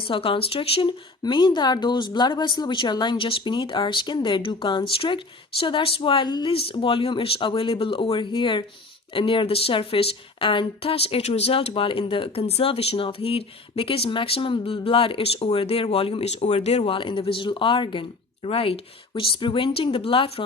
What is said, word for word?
So constriction means that those blood vessels which are lying just beneath our skin, they do constrict. So that's why less volume is available over here near the surface, and thus it results while in the conservation of heat, because maximum blood is over there, volume is over there while in the visual organ, right, which is preventing the blood from